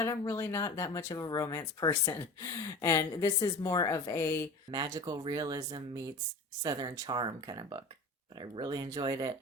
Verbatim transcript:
But I'm really not that much of a romance person. And this is more of a magical realism meets Southern charm kind of book. But I really enjoyed it.